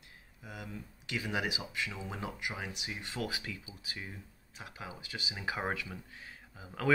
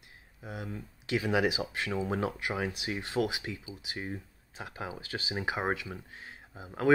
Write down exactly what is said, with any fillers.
Um, given that it's optional, we're not trying to force people to tap out, it's just an encouragement. Um, and we